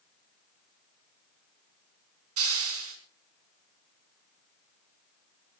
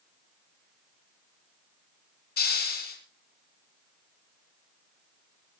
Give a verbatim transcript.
(no speech)